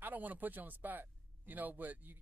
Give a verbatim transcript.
I don't want to put you on the spot, you know, but you